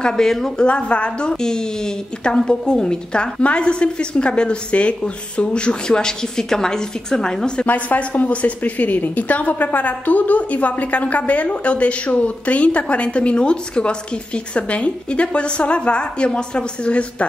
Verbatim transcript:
cabelo lavado e, e tá um pouco úmido, tá? Mas eu sempre fiz com cabelo seco, sujo, que eu acho que fica mais e fixa mais, não sei. Mas faz como vocês preferirem. Então eu vou preparar tudo e vou aplicar no cabelo. Eu deixo trinta, quarenta minutos, que eu gosto que fixa bem. E depois é só lavar e eu mostro pra vocês o resultado.